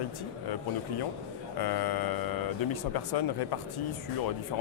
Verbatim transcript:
I T pour nos clients, euh, deux mille cent personnes réparties sur différents